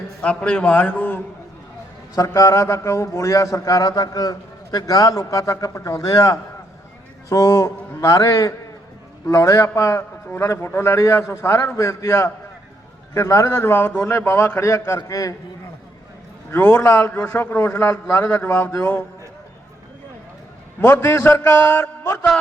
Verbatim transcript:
ਆਪਣੀ ਆਵਾਜ਼ ਨੂੰ ਸਰਕਾਰਾਂ ਤੱਕ ਉਹ ਬੋਲਿਆ ਸਰਕਾਰਾਂ ਤੱਕ ਤੇ ਗਾਹ ਲੋਕਾਂ ਤੱਕ ਪਹੁੰਚਾਉਂਦੇ ਆ। ਸੋ ਨਾਰੇ ਲਾਉਣੇ ਆਪਾਂ ਉਹਨਾਂ ਨੇ ਫੋਟੋ ਲੈਣੀ ਆ। ਸੋ ਸਾਰਿਆਂ ਨੂੰ ਬੇਨਤੀ ਆ ਕਿ ਨਾਰੇ ਦਾ ਜਵਾਬ ਦੋਨੇ ਬਾਹਾਂ ਖੜੀਆਂ ਕਰਕੇ ਜ਼ੋਰ ਨਾਲ ਜੋਸ਼ੋ ਖਰੋਸ਼ ਨਾਲ ਨਾਰੇ ਦਾ ਜਵਾਬ ਦਿਓ। ਮੋਦੀ ਸਰਕਾਰ ਮੁਰਦਾਬਾਦ।